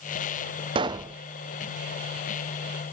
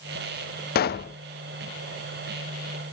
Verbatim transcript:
(no speech)